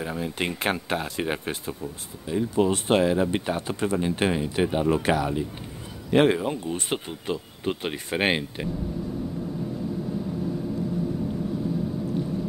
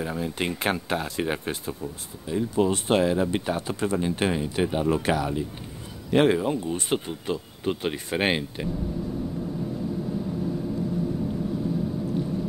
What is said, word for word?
veramente incantati da questo posto. Il posto era abitato prevalentemente da locali e aveva un gusto tutto, tutto differente.